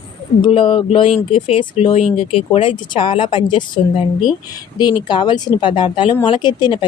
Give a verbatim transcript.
Glow glowing face గ్లోయింగ్కి కూడా ఇది చాలా పనిచేస్తుందండి. దీనికి కావాల్సిన పదార్థాలు మొలకెత్తిన